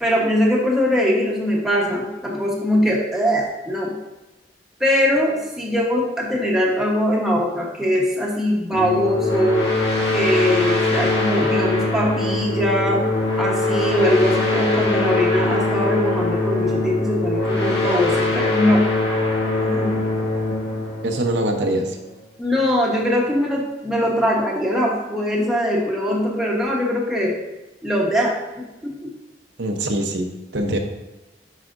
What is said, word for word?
pero pienso que por sobrevivir eso me pasa, tampoco es como que, uh, no. Pero si llego a tener algo en la boca que es así baboso, que sea como, digamos, papilla, así, o algo así como cuando la orina ha estado remojando por mucho tiempo y se pone como babosita, no. Eso no lo aguantarías. No, yo creo que me lo, me lo tragaría a la fuerza de pronto, pero no, yo creo que lo da. Sí, sí, te entiendo.